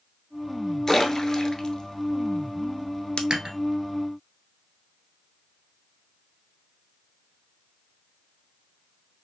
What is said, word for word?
(no speech)